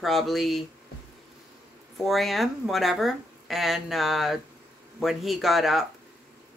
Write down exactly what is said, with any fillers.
probably four A M, whatever. And uh, when he got up,